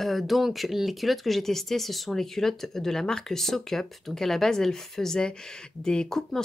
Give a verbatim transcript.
Euh, donc les culottes que j'ai testées, ce sont les culottes de la marque Soak Up. Donc à la base, elles faisaient des coupes menstruelles